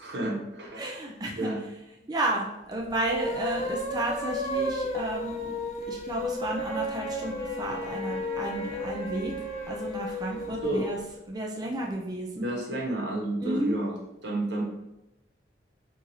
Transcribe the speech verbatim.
Ja. Ja, äh, weil äh, es tatsächlich, ähm, ich glaube, es waren anderthalb Stunden Fahrt, ein, ein, ein Weg. Also nach Frankfurt So, wäre es wäre es länger gewesen. wäre es länger, also da, Mhm. ja, dann, dann